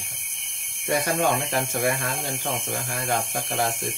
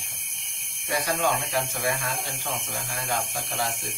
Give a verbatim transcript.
แต่ข้างนอกในการแสวงหาเงินทองแสวงหาลาภสักการะ